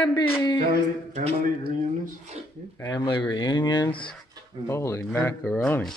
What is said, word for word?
Family, family reunions. Family reunions. Mm. Holy macaroni.